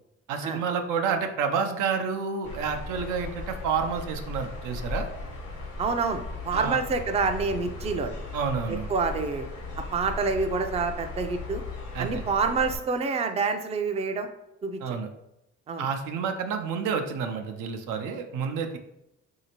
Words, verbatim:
ఆ ఆ! సినిమాలో కూడా అంటే 'ప్రభాస్' గారు యాక్చువల్‌గా ఏంటంటే ఫార్మల్స్ ఏసుకున్నారు చూసారా? అవునవును. ఆ! ఫార్మల్సే కదా! అన్నీ 'మిర్చిలోని.' అవునవును. ఎక్కువ అది ఆ పాటలవి కూడా చాలా పెద్ద హిట్టు. అన్ని అదే. ఫార్మల్స్‌తోనే ఆ డాన్సులవి వేయడం చూపిచ్చారు. అవును. ఆ అవును. సినిమా కన్నా ముందే వచ్చిందనమాట 'జెల్' సారీ ముందే తి